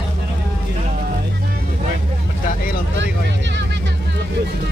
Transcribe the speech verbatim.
Pedake lontor iki koyo.